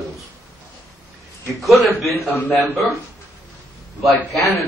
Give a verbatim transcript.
You could have been a member like Canada.